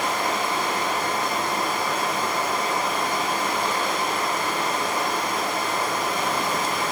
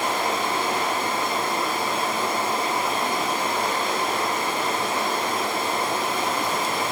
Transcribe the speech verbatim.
(no speech)